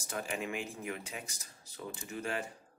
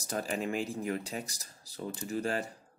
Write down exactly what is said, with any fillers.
start animating your text. So to do that,